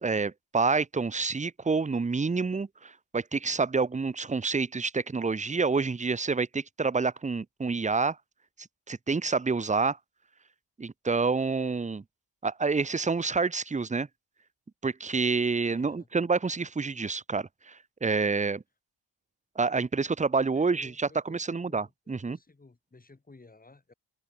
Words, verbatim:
é, Python, S Q L, no mínimo, vai ter que saber alguns conceitos de tecnologia. Hoje em dia você vai ter que trabalhar com, com I A, você tem que saber usar. Então, a, a, esses são os hard skills, né? Porque não, você não vai conseguir fugir disso, cara. É, a, a empresa que eu trabalho hoje já está começando a mudar. Uhum.